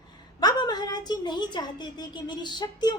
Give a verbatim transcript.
बाबा महाराज जी नहीं चाहते थे कि मेरी शक्तियों